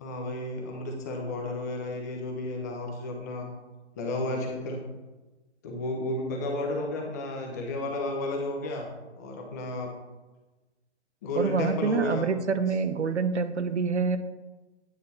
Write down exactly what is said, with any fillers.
हाँ भाई, अमृतसर बॉर्डर वगैरह एरिया जो भी है, लाहौर से जो अपना लगा हुआ है क्षेत्र, तो वो वो भी बगा बॉर्डर हो गया अपना, जलियांवाला बाग वाला जो हो गया, और अपना और गोल्डन वहां पे टेम्पल हो ना गया। अमृतसर में गोल्डन टेम्पल भी है।